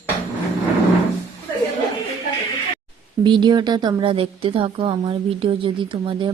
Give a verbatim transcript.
ভিডিওটা তোমরা দেখতে থাকো। আমার ভিডিও যদি তোমাদের